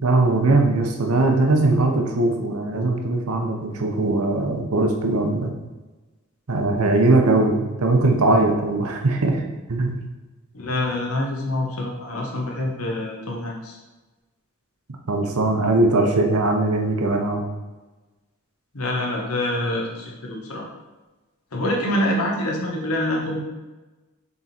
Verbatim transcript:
لا هو جامد يا اسطى، ده ده لازم برضه تشوفه، يعني لازم تضيف عندك وتشوفه. آه، فورست جامب ده آه، هيعجبك أوي، أنت ممكن تعيط والله. لا لا انا عايز اسمعه بصراحة، انا اصلا بحب آه، توم هانكس. خلصان، أدي ترشيح يا عم مني كمان أهو. لا لا لا ده ترشيح حلو بصراحة. طب بقول لك ايه، ما لا ابعت لي الاسماء دي كلها لان انا تهت.